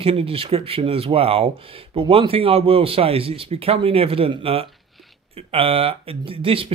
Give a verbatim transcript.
in the description as well. But one thing I will say is it's becoming evident that uh, this